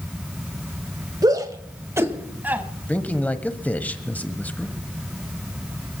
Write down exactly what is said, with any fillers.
Drinking like a fish, this is the screw.